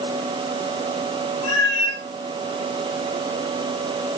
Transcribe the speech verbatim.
(no speech)